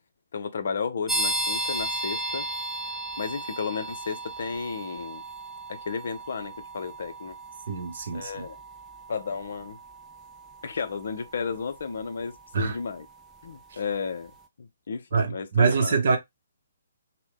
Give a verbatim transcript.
Então vou trabalhar horrores na quinta, na sexta. Mas enfim, pelo menos sexta tem aquele evento lá, né? Que eu te falei, o Tecno. Sim, sim, é, sim. Pra dar uma... Aquelas, né? De férias uma semana, mas precisa demais. É... Enfim, mas... Mas você tá...